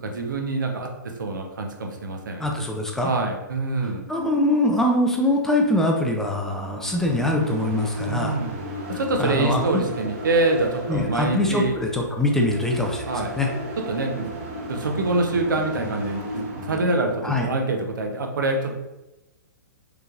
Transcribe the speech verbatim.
なんか自分になんか合ってそうな感じかもしれません。あってそうですか？はい。うん。多分、あの、そのタイプのアプリはすでにあると思いますから、ちょっとそれインスあの、アプトールしてみて、じゃあちょっとね、アプリショップ毎日でちょっと見てみるといいかもしれないですよはね。い。ちょっとね、食後の習慣みたいな感じで、食べながらちょっとはい。アンケート答えて、あ、これちょっ